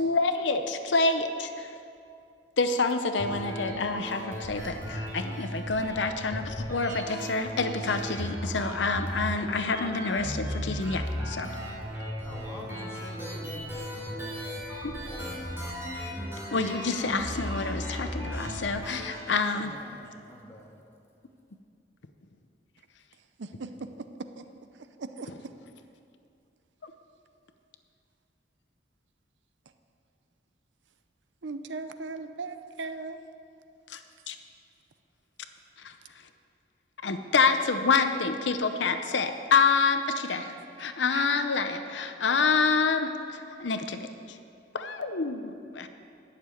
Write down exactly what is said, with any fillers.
Play it, play it. There's songs that I wanted to, uh, I have to say, but I, if I go in the back channel or if I text her, it'll be called cheating. So um, um, I haven't been arrested for cheating yet, so. Well, you just asked me what I was talking about, so. Um, And that's one thing people can't say. I'm a cheater. I'm lying. I'm negativity.